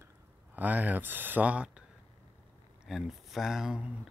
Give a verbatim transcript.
I have sought and found